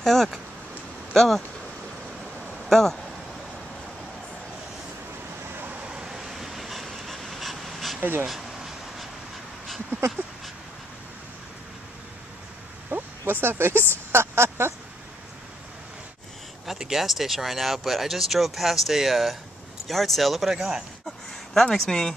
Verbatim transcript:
Hey, look. Bella. Bella. How you doing? Oh, what's that face? I'm at the gas station right now, but I just drove past a uh, yard sale. Look what I got. That makes me